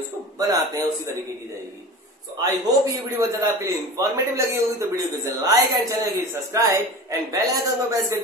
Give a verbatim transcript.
इसको बनाते हैं उसी तरीके की जाएगी। सो आई होप ये वीडियो बहुत ज्यादा आपके लिए इंफॉर्मेटिव लगी होगी, तो वीडियो को लाइक एंड चैनल को सब्सक्राइब एंड बेल आइकन को प्रेस